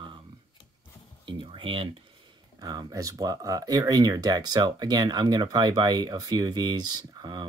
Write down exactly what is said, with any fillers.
um, in your hand um, as well, uh, in your deck. So again, I'm going to probably buy a few of these. Um,